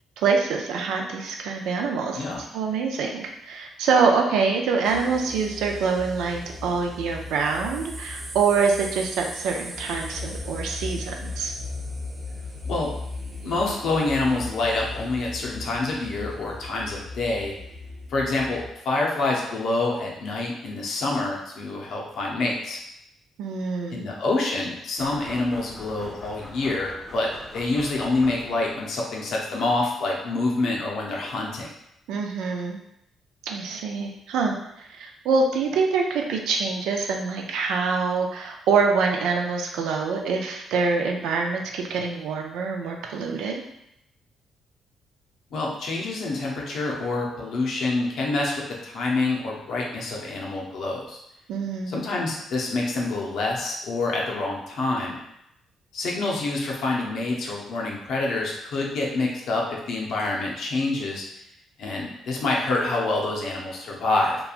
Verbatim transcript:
places that had these kind of animals. That's so amazing. So, okay, do animals use their glowing light all year round, or is it just at certain times of, or seasons? Well, most glowing animals light up only at certain times of year or times of day. For example, fireflies glow at night in the summer to help find mates. In Hmm. the ocean, some animals glow all year, but they usually only make light when something sets them off, like movement or when they're hunting. Mm-hmm. I see. Huh. Well, do you think there could be changes in like how or when animals glow if their environments keep getting warmer or more polluted? Well, changes in temperature or pollution can mess with the timing or brightness of animal glows. Mm, Sometimes this makes them glow less or at the wrong time. Signals used for finding mates or warning predators could get mixed up if the environment changes, and this might hurt how well those animals survive.